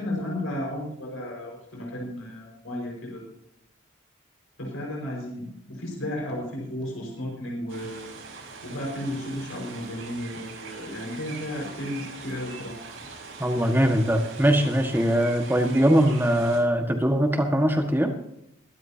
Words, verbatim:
إحنا زمان ولا عنف ولا رُحت مكان مَيّة كده. ففعلًا عايزين وفي سباحة وفي غُوص وsnorkeling و وبقى تنزل تشوف الشعاب المرجانية ويعني الدنيا فيها activities كتيرة أوي بصراحة. الله جامد ده. ماشي، ماشي. آآ طيب يالّا ن أنت بتقول هنطلع كمان عشر أيام؟